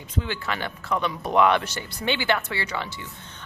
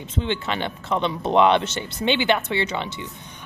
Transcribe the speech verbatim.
We would kind of call them blob shapes. Maybe that's what you're drawn to.